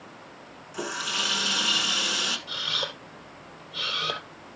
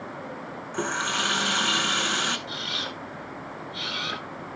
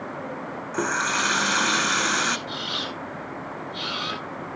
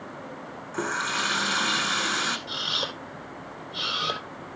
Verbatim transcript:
(no speech)